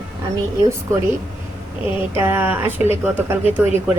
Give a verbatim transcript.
আমি ইউজ করি। এটা আসলে গতকালকে তৈরি করে